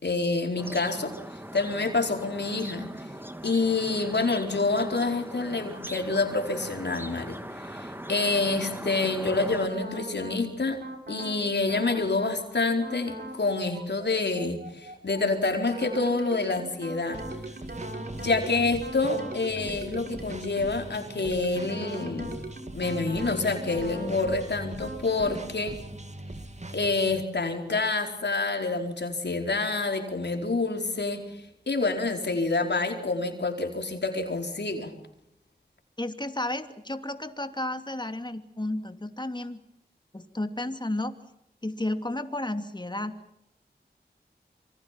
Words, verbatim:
eh, en mi caso, también me pasó con mi hija. Y bueno, yo a todas estas le busqué ayuda profesional, Mari. Este, yo la llevé a un nutricionista y ella me ayudó bastante con esto de, de tratar más que todo lo de la ansiedad, ya que esto eh, es lo que conlleva a que él, me imagino, o sea, que él engorde tanto porque eh, está en casa, le da mucha ansiedad de comer dulce y bueno, enseguida va y come cualquier cosita que consiga. Es que, sabes, yo creo que tú acabas de dar en el punto. Yo también estoy pensando que si él come por ansiedad,